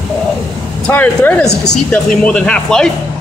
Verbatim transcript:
Uh, tire thread, as you can see, definitely more than half life.